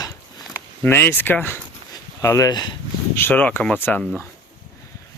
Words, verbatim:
низька, але широка моценно.